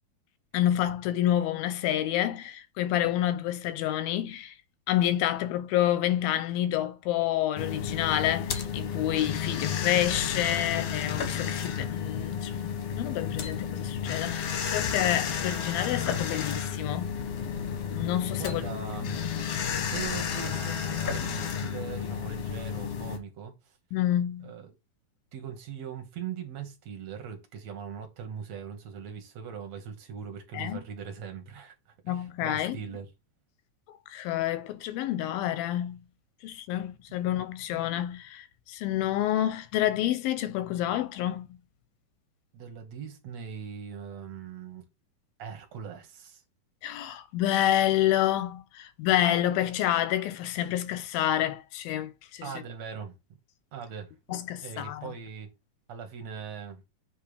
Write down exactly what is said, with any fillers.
Hanno fatto di nuovo una serie, poi mi pare una o due stagioni, ambientate proprio vent anni dopo l'originale, in cui il figlio cresce e ho visto che si ve mhmm, c non ho ben presente cosa succeda. So che l'originale è stato bellissimo. Non so se vol Guarda, se devo cercare un film, diciamo, leggero, comico, Mh. eh, ti consiglio un film di Ben Stiller che si chiama Una notte al museo, non so se l'hai visto, però vai sul sicuro perché lui fa Eh? ridere sempre. Ben Okay. Stiller. Okay, potrebbe andare. Sì, sì, sarebbe un'opzione. Se no della Disney c'è qualcos'altro? Della Disney, ehm, Hercules. Bello, bello, perché c'è Ade che fa sempre scassare. Sì, sì, sì. Ade, vero? Ade. Fa E che scassare. poi alla fine